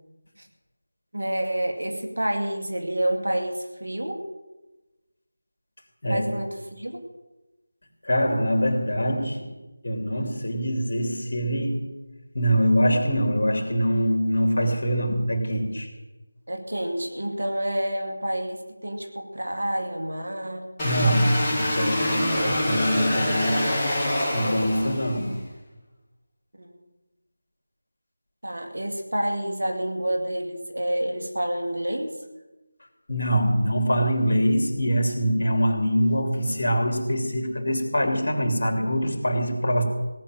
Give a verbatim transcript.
É, esse país, ele é um país frio, faz É, muito frio. cara, na verdade, eu não sei dizer se ele. Não, eu acho que não. Eu acho que não, não faz frio, não. É quente. É quente. Então é um país que tem tipo praia, mar. Isso não. Hum, Tá. Esse país, a língua deles é, eles falam inglês? Não, não fala inglês e é, assim, é uma língua oficial específica desse país também, sabe? Outros países próximos.